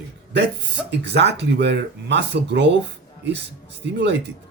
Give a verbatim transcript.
That's exactly where muscle growth is stimulated.